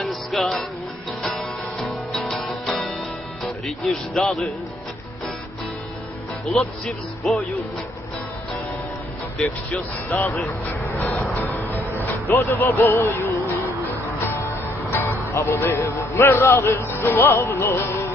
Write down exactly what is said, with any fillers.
Рідні ждали хлопців з бою, тих, що стали до двобою, а вони вмирали славно.